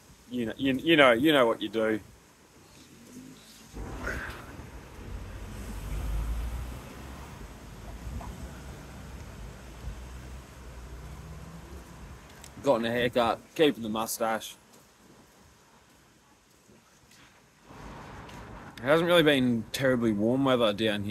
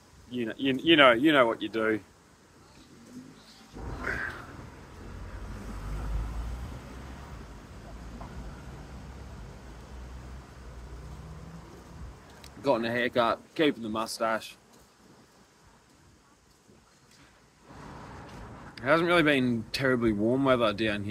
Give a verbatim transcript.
You know, you, you know, you know what you do. Gotten a haircut, keeping the mustache. It hasn't really been terribly warm weather down here.